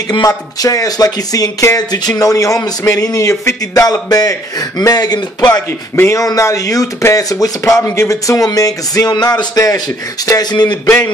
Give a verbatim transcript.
Him out the trash like he seeing cash that you know he homeless man. He need a fifty dollar bag, mag in his pocket, but he don't know how to use the pass it. What's the problem? Give it to him, man, cause he don't know how to stash it. Stashing in the bank.